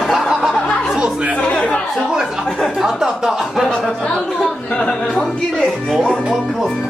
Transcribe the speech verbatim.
そうですね。そこです。あったあった。関係ねえ。終わってます。